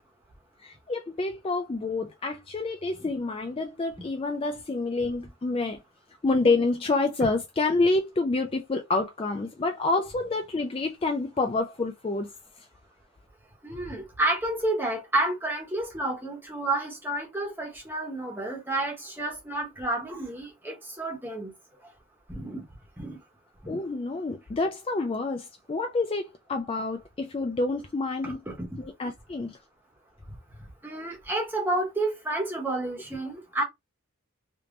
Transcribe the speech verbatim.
A bit of both. Actually, it is reminded that even the seemingly ma- mundane choices can lead to beautiful outcomes, but also that regret can be powerful force. Hmm, I can see that. I'm currently slogging through a historical fictional novel that's just not grabbing me. It's so dense. Oh no, that's the worst. What is it about, if you don't mind me asking? Mm, it's about the French Revolution.